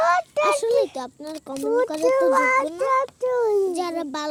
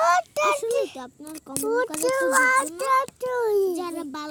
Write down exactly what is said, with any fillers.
আসলে তো আপনার কমেন্ট করে তো দেখবো না যারা